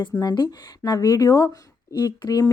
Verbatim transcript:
చేస్తుందండి. నా వీడియో ఈ క్రీమ్